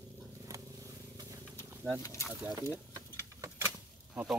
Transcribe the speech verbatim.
Dan hati-hati ya. Motong